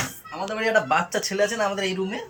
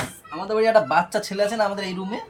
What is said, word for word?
আমাদের বাড়ি একটা বাচ্চা ছেলে আছে না আমাদের এই রুমে,